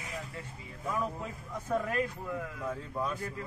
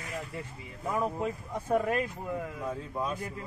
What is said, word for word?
अध्यक्ष भी है, कोई असर रही हमारी बात